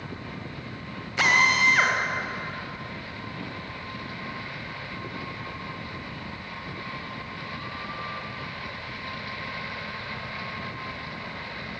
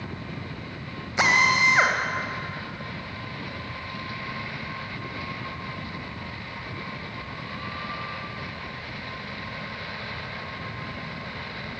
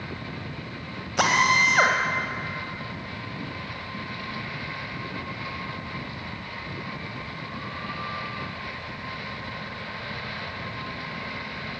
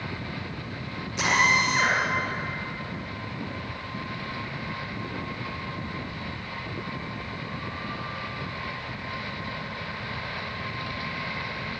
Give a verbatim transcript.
(no speech)